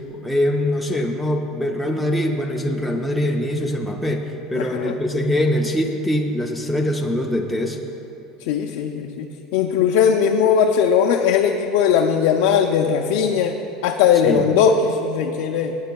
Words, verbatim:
Eh, no sé, uno ve el Real Madrid, bueno, es el Real Madrid de inicio, es Mbappé, pero en el P S G, en el City, las estrellas son los D Ts. Sí, sí, sí, sí. Incluso el mismo Barcelona es el equipo de Lamine Yamal, de Rafinha, hasta de Sí. Lewandowski, si se quiere.